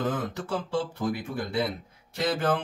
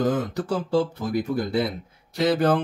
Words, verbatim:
특검법 도입이 부결된 최병